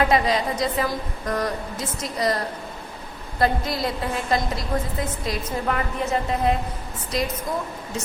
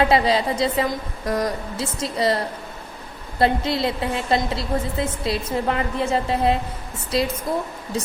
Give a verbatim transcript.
काटा गया था। जैसे हम डिस्ट्रिक्ट कंट्री लेते हैं, कंट्री को जैसे स्टेट्स में बांट दिया जाता है, स्टेट्स को